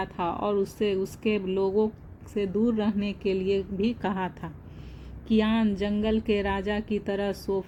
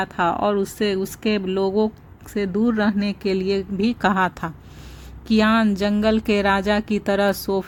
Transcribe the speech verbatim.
था और उससे उसके लोगों से दूर रहने के लिए भी कहा था। कियान जंगल के राजा की तरह सोफी